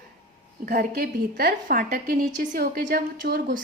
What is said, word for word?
घर के भीतर फाटक के नीचे से होके जब चोर घुस